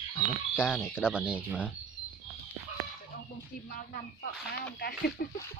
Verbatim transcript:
Nó cá này cái đá bà nè chứ mà. Ông cùng chim mau nằm sọt má ông cá.